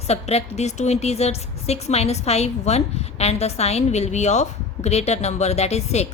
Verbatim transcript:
subtract these two integers, six minus five, one, and the sign will be of greater number, that is six.